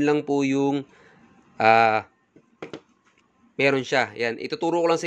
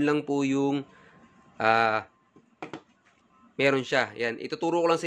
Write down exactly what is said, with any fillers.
lang po yung uh, meron siya. Yan, ituturo ko lang sa